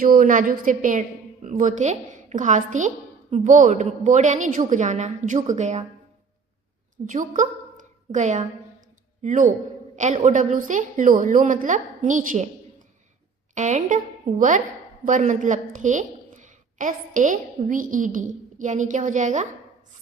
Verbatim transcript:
जो नाजुक से पेड़ वो थे, घास थी, बोर्ड, बोर्ड यानी झुक जाना, झुक गया, झुक गया। लो, एल ओ डब्ल्यू से लो, लो मतलब नीचे। एंड वर, वर मतलब थे, S A V E D यानी क्या हो जाएगा